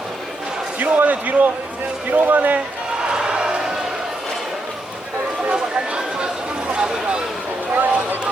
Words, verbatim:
뒤로 가네 뒤로 뒤로 가네.